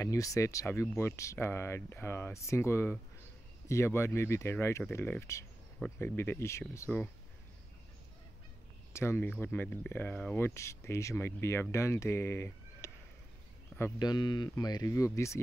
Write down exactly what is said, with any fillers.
a new set? Have you bought uh, a single earbud, maybe the right or the left? What might be the issue? So tell me what might be, uh, what the issue might be. I've done the I've done my review of this